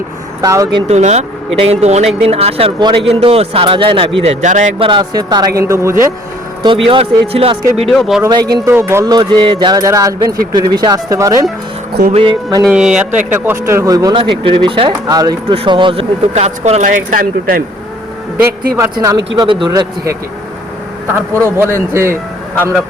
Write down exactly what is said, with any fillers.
তাও কিন্তু না, এটা কিন্তু অনেক দিন আসার পরে কিন্তু সারা যায় না বিদেশ, যারা একবার আসে তারা কিন্তু বুঝে। তো ভিউয়ার্স, এই ছিল আজকের ভিডিও। বড় ভাই কিন্তু বললো যে যারা যারা আসবেন ফ্যাক্টরি বিষয়ে আসতে পারেন, খুবই মানে এত একটা কষ্টের হইব না ফ্যাক্টরি বিষয়, আর একটু সহজ, একটু কাজ করা লাগে টাইম টু টাইম। দেখতেই পাচ্ছেন আমি কিভাবে ধরে রাখছি হেঁকে, তারপরেও বলেন যে আমরা